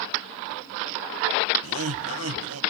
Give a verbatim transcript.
(no speech)